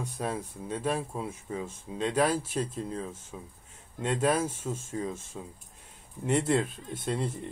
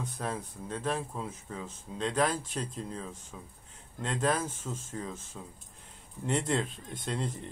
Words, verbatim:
sensin. Neden konuşmuyorsun? Neden çekiniyorsun? Neden susuyorsun? Nedir seni